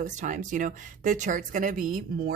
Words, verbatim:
those times, you know, the chart's going to be more